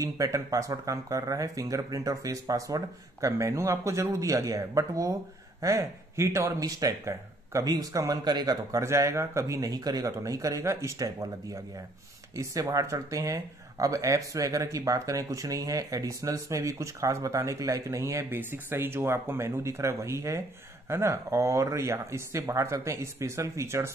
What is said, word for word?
तीन pattern password काम कर रहा है। फिंगरप्रिंट और फेस पासवर्ड का मेनू आपको जरूर दिया गया है, बट वो है हिट और मिस टाइप का है। कभी उसका मन करेगा तो कर जाएगा, कभी नहीं करेगा तो नहीं करेगा, इस टाइप वाला दिया गया है। इससे बाहर चलते हैं। अब एप्स वगैरह की बात करें, कुछ नहीं है। एडिशनल्स में भी कुछ खास बताने के लायक नहीं है, बेसिक सही जो आपको मेनू दिख रहा है वही है, है ना। और यहाँ इससे बाहर चलते हैं। Special features